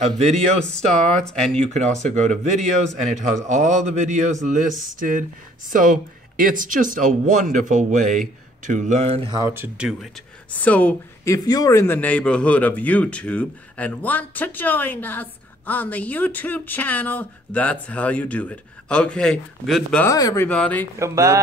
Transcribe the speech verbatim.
a video starts, and you can also go to videos, and it has all the videos listed. So it's just a wonderful way to learn how to do it. So if you're in the neighborhood of YouTube and want to join us on the YouTube channel, that's how you do it. Okay, goodbye, everybody. Goodbye.